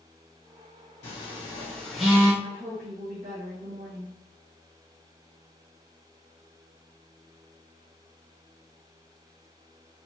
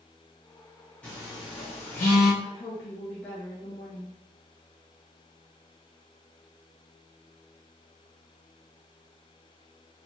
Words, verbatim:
I hope you will be better in the morning.